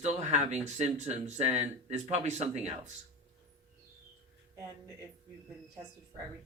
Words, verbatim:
still having symptoms, then there's probably something else. And if we've been tested for everything